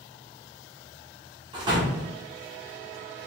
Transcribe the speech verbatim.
(no speech)